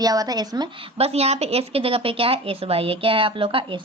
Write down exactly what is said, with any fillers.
दिया हुआ था एस में, बस यहाँ पे एस की जगह पे क्या है एस वाई है, क्या है आप लोग का एस